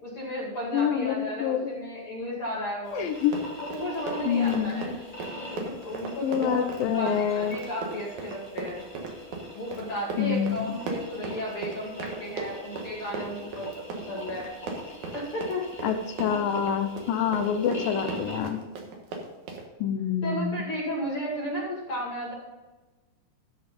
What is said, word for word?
उसी में पंजाबी आ जा रहा है, उसी में इंग्लिश आ रहा है, वो उसको समझ में नहीं आता है। काफी अच्छे लगते हैं। वो बताती है कम सुरैया बेगम करके हैं, उनके गाने मुझे बहुत पसंद है। अच्छा हाँ, वो भी अच्छा गाती है। चलो हम्म, फिर ठीक है, मुझे एक्चुअली ना कुछ काम याद